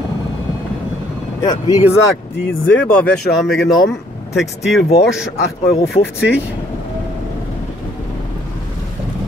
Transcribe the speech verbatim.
Ja, wie gesagt, die Silberwäsche haben wir genommen. Textil Wash, acht Euro fünfzig.